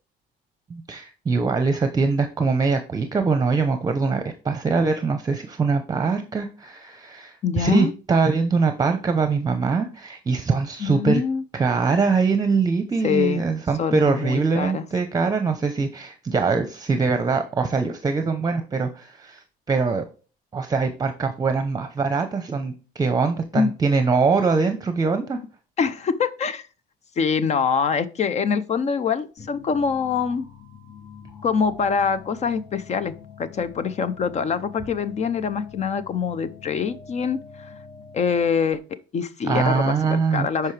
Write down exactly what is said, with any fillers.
Igual esa tienda es como media cuica, pues no, yo me acuerdo una vez pasé a ver, no sé si fue una parca. Sí, ¿Ya? estaba viendo una parca para mi mamá y son súper Mm, caras ahí en el Lipi, sí, eh, son pero son muy caras. horriblemente caras, no sé si, ya, si de verdad, o sea, yo sé que son buenas, pero, pero, o sea, hay parcas buenas más baratas, son, ¿qué onda? Están, tienen oro adentro, ¿qué onda? Sí, no, es que en el fondo igual son como, como para cosas especiales, ¿cachai? Por ejemplo, toda la ropa que vendían era más que nada como de trekking, eh, y sí, era ropa súper Ah, cara, la verdad.